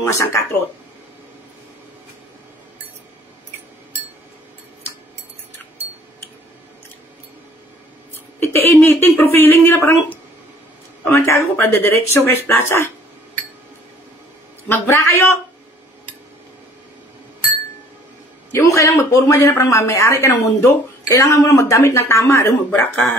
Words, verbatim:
Macam katrot. Iti-initin, pero feeling nila parang pamantyaga ko, para diretso guys, plaza. Magbra kayo! Yung mo kailangang magporma dyan na parang may-ari ka ng mundo. Kailangan mo lang magdamit ng tama. Magbra ka.